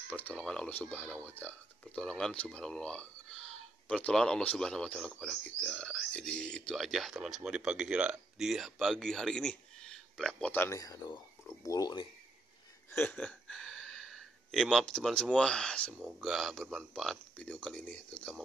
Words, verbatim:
pertolongan Allah Subhanahu wa taala. Pertolongan subhanallah. Pertolongan Allah Subhanahu wa taala kepada kita. Jadi itu aja teman semua di pagi hari di pagi hari ini. Pelepotan nih, aduh, buru-buru nih. Ya, maaf teman semua, semoga bermanfaat video kali ini, terutama